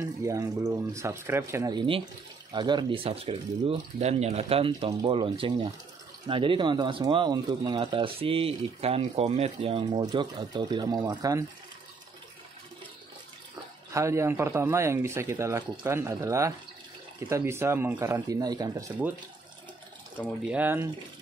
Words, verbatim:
yang belum subscribe channel ini agar di subscribe dulu dan nyalakan tombol loncengnya. Nah, jadi teman-teman semua, untuk mengatasi ikan komet yang mojok atau tidak mau makan, hal yang pertama yang bisa kita lakukan adalah kita bisa mengkarantina ikan tersebut. Kemudian